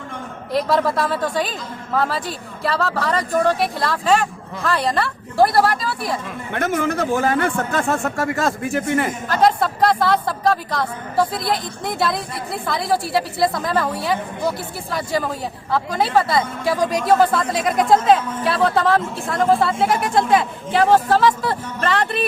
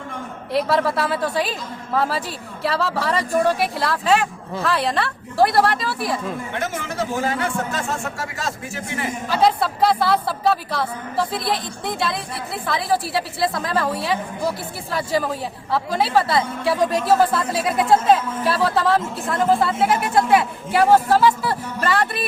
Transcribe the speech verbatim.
एक बार बता मैं तो सही मामा जी, क्या वह भारत जोड़ो के खिलाफ है? हाँ या ना? दो ही तो बातें होती है। मैडम उन्होंने तो बोला है ना, सबका साथ सबका विकास बीजेपी ने। अगर सबका साथ सबका विकास, तो फिर ये इतनी जारी इतनी सारी जो चीजें पिछले समय में हुई हैं वो किस किस राज्य में हुई है आपको नहीं पता है? क्या वो बेटियों को साथ लेकर के चलते हैं? क्या वो तमाम किसानों को साथ लेकर के चलते हैं? क्या वो समस्त बरादरी